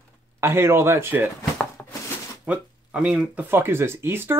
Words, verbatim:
I hate all that shit. What? I mean, the fuck is this? Easter?